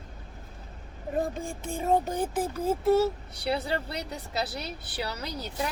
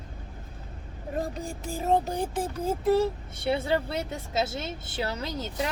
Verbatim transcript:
Робити, робити, бити. Що зробити, скажи, що мені треба.